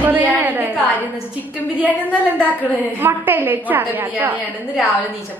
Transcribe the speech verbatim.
കാര്യം ചിക്കൻ ബിരിയാണി ഒന്നല്ല ഉണ്ടാക്കണേ, മുട്ട ബിരിയാണിയാണ്. ഇന്ന് രാവിലെ നീച്ചപ്പോ